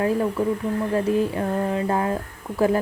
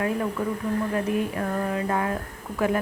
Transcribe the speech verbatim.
सकाळी लवकर उठून मग आधी डाळ कुकरला